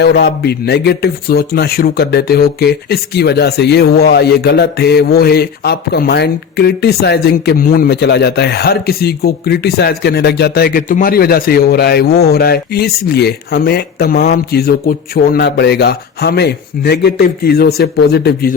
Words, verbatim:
और आप भी नेगेटिव सोचना शुरू कर देते हो कि इसकी वजह से ये हुआ, ये गलत है, वो है, आपका माइंड क्रिटिसाइजिंग के मूड में चला जाता है, हर किसी को क्रिटिसाइज करने लग जाता है कि तुम्हारी वजह से ये हो रहा है, वो हो रहा है। इसलिए हमें तमाम चीजों को छोड़ना पड़ेगा, हमें नेगेटिव चीजों से पॉजिटिव चीजों